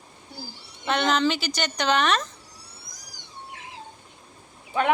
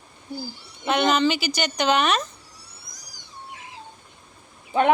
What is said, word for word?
వాళ్ళ మమ్మీకి ఇచ్చేస్తావా?